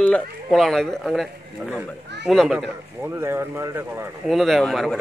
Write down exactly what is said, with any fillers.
കുളമാണിത്. അങ്ങനെ മൂന്നമ്പലത്തിൽ മൂന്ന് ദേവന്മാരുടെ കുളമാണ്. മൂന്ന് ദേവന്മാരുടെ